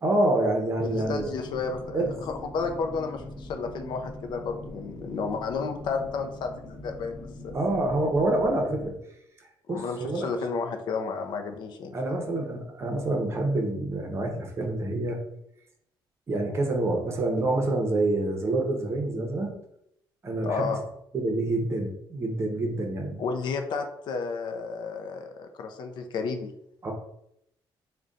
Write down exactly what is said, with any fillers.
اه يعني يعني نوستالجيا شويه بس. خ- خد بالك برضو انا ما شفتش الا فيلم واحد كده برضو من النوع، مع انهم بتاع تمن تسع اجزاء باين بس. اه هو ولا ولا على فكره. انا ما بص هو شفتش الا انا فيلم واحد كده وما ما عجبنيش يعني. انا مثلا انا مثلا بحب ال- نوعيه الافلام اللي هي يعني كذا نوع. مثلا نوع مثلا زي ذا لورد اوف ذا رينجز مثلا، انا بحب اه، السلسله دي جدا جدا جدا يعني. واللي هي بتاعت آه، قراصنة الكاريبي. اه